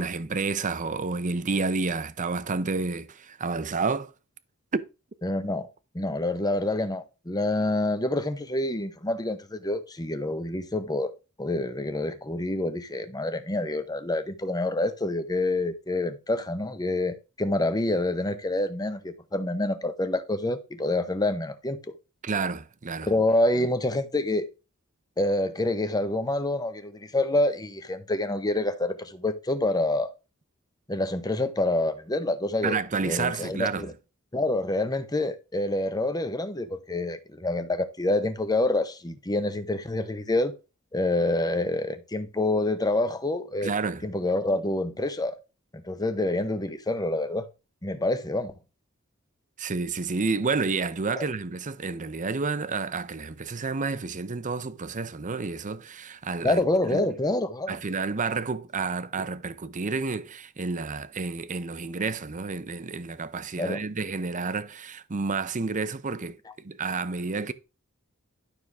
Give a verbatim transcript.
las empresas o, o en el día a día está bastante avanzado. Eh, no, no, la, ver- la verdad que no. La- yo, por ejemplo, soy informático, entonces yo sí que lo utilizo por, joder, desde que lo descubrí, pues dije, madre mía, digo, la, la de tiempo que me ahorra esto, digo, qué, qué ventaja, ¿no? Qué, qué maravilla de tener que leer menos y esforzarme menos para hacer las cosas y poder hacerlas en menos tiempo. Claro, claro. Pero hay mucha gente que eh, cree que es algo malo, no quiere utilizarla y gente que no quiere gastar el presupuesto para, en las empresas para venderla, cosa Para que eh, actualizarse, claro. realmente, claro, realmente el error es grande porque la, la cantidad de tiempo que ahorras si tienes inteligencia artificial, eh, tiempo de trabajo es Claro. el tiempo que ahorra tu empresa. Entonces deberían de utilizarlo, la verdad. Me parece, vamos. Sí, sí, sí. Bueno, y ayuda a que las empresas, en realidad ayudan a, a que las empresas sean más eficientes en todos sus procesos, ¿no? Y eso al, Claro, al claro, claro, claro, al claro. final va a, recu- a- a repercutir en, en la, en, en los ingresos, ¿no? En, en- en la capacidad de, Claro. de generar más ingresos, porque a medida que